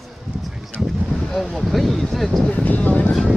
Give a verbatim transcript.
呃，我可以在这个地方去。